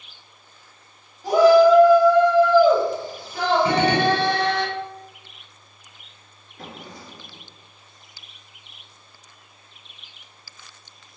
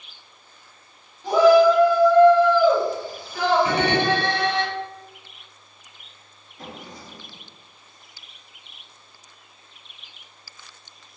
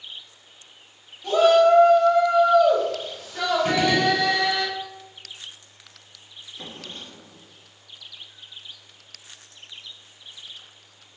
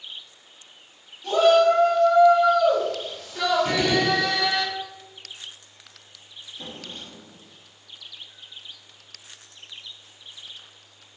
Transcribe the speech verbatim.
(no speech)